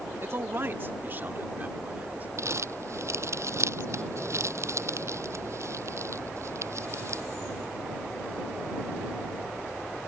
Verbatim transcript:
It's all right, he shouted, grabbing my hand.